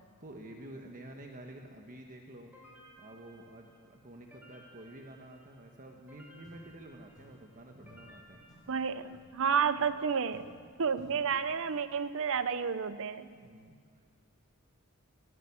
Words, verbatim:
तो ये भी नया नहीं गा, लेकिन अभी देख लो वो टोनी कक्कड़ कोई भी गाना आता है ऐसा मीम मीम मटेरियल बनाते हैं, वो गाना तो बनाते हैं भाई। हाँ सच में उसके गाने ना मीम्स में ज्यादा यूज होते हैं।